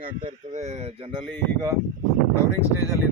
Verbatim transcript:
ಆಗ್ತಾ ಇರ್ತದೆ. ಜನರಲಿ ಈಗ ಫ್ಲವರಿಂಗ್ ಸ್ಟೇಜಲ್ಲಿ